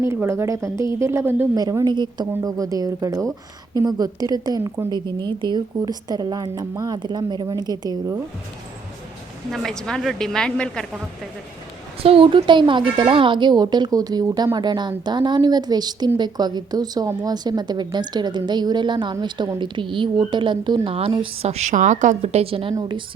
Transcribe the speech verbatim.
ಇಲ್ಲಿ ಒಳಗಡೆ ಬಂದು ಇದೆಲ್ಲ ಬಂದು ಮೆರವಣಿಗೆಗೆ ತೊಗೊಂಡೋಗೋ ದೇವ್ರುಗಳು. ನಿಮಗೆ ಗೊತ್ತಿರುತ್ತೆ ಅಂದ್ಕೊಂಡಿದ್ದೀನಿ. ದೇವ್ರು ಕೂರಿಸ್ತಾರಲ್ಲ ಅಣ್ಣಮ್ಮ, ಅದೆಲ್ಲ ಮೆರವಣಿಗೆ ದೇವರು. ನಮ್ಮ ಯಜಮಾನರು ಡಿಮ್ಯಾಂಡ್ ಮೇಲೆ ಕರ್ಕೊಂಡು ಹೋಗ್ತಾ ಇದ್ದಾರೆ. ಸೊ ಊಟದ ಟೈಮ್ ಆಗಿತ್ತಲ್ಲ, ಹಾಗೆ ಹೋಟೆಲ್ಗೆ ಹೋದ್ವಿ ಊಟ ಮಾಡೋಣ ಅಂತ. ನಾನಿವತ್ತು ವೆಜ್ ತಿನ್ನಬೇಕು ಆಗಿತ್ತು. ಸೊ ಅಮಾವಾಸ್ಯೆ ಮತ್ತು ವೆಡ್ನೆಸ್ಡೇ ಇರೋದ್ರಿಂದ ಇವರೆಲ್ಲ ನಾನ್ ವೆಜ್ ತೊಗೊಂಡಿದ್ರು. ಈ ಹೋಟೆಲ್ ಅಂತೂ ನಾನು ಸ ಶಾಕ್ ಆಗಿಬಿಟ್ಟೆ. ಜನ ನೋಡಿ